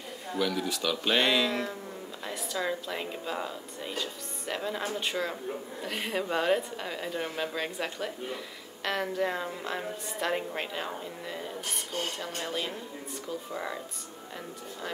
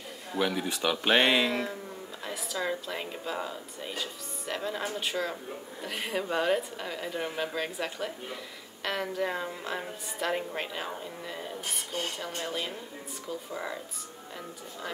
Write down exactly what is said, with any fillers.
When did you start playing? Um, I started playing about the age of seven. I'm not sure about it. I, I don't remember exactly. And um, I'm studying right now in the school Tel Melin, School for Arts. And I'm